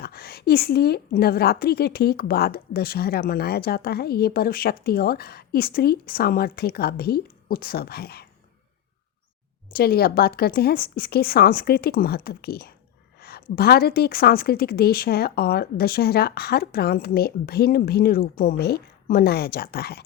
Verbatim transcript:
सकता, इसलिए नवरात्रि के ठीक बाद दशहरा मनाया जाता है। ये पर्व शक्ति और स्त्री सामर्थ्य का भी उत्सव है। चलिए अब बात करते हैं इसके सांस्कृतिक महत्व की। भारत एक सांस्कृतिक देश है और दशहरा हर प्रांत में भिन्न भिन्न रूपों में मनाया जाता है।